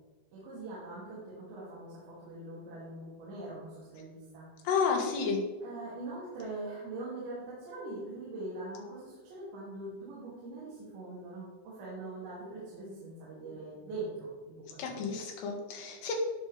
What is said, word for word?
E così hanno anche ottenuto la famosa foto dell'ombra di un buco nero, non so se l'hai vista. Ah, sì. Eh, inoltre le onde gravitazionali rivelano cosa succede quando due buchi neri si fondono, offrendo dati preziosi senza vedere dentro il buco nero. Capisco. Se